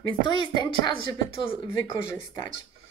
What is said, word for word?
Więc to jest ten czas, żeby to wykorzystać.